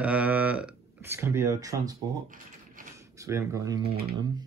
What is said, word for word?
Uh, it's going to be a transport, so we haven't got any more in them.